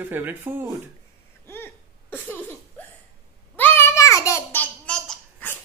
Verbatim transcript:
Your favorite food?